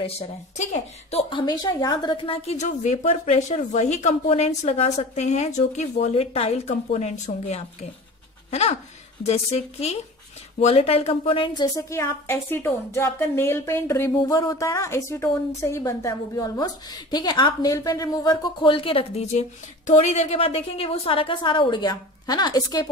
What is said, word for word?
Pressure है, ठीक है। तो हमेशा याद रखना कि जो वेपर प्रेशर वही कंपोनेंट्स लगा सकते हैं जो कि वॉलेटाइल कंपोनेंट्स होंगे आपके, है ना। जैसे कि वॉलेटाइल कंपोनेंट, जैसे कि आप एसीटोन, जो आपका नेल पेंट रिमूवर होता है ना, एसीटोन से ही बनता है वो भी ऑलमोस्ट, ठीक है। आप नेल पेंट रिमूवर को खोल के रख दीजिए, थोड़ी देर के बाद देखेंगे वो सारा का सारा उड़ गया, है ना, इसके